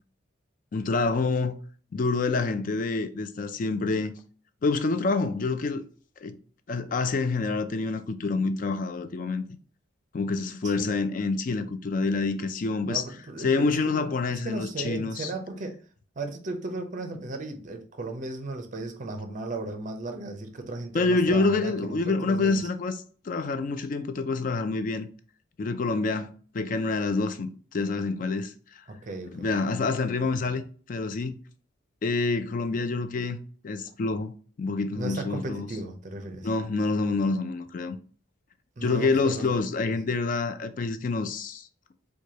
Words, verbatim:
Un trabajo duro de la gente de, de estar siempre, pues buscando trabajo. Yo creo que el- eh, Asia en general ha tenido una cultura muy trabajadora últimamente. Como que se esfuerza Sí. en, en sí, en la cultura de la dedicación. No, Pues pero, pero se ve mucho en los es japoneses, que en no los sé, será chinos. porque, a ver, tú, tú, tú me pones a pensar y eh, Colombia es uno de los países con la jornada laboral más larga, decir que otra gente es Pero yo, más yo creo que trabajadora que yo creo una nosotros cosa es, una es, cosa es trabajar mucho tiempo, otra cosa es trabajar muy bien. Yo creo que Colombia peca en una de las dos, ya sabes en cuál es. ok, ok. Vea, hasta, hasta en rima me sale, pero sí. Eh, Colombia yo creo que es flojo, un poquito, No es somos, tan somos flojos. competitivo, te refieres. No, no lo somos, no lo somos, no creo. Yo creo No, que ok, los, no. los, hay gente de verdad, hay países que nos,